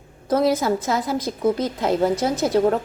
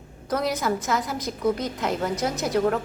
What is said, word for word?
동일 삼 차 삼십구 비타 이번 전체적으로